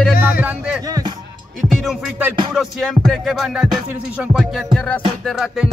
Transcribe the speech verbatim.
Eres más grande y tiro un freestyle puro siempre. Que van a decir si yo en cualquier tierra soy terrateniente.